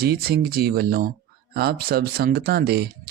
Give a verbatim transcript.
ਜੀਤ ਸਿੰਘ ਜੀ ਵੱਲੋਂ ਆਪ ਸਭ ਸੰਗਤਾਂ ਦੇ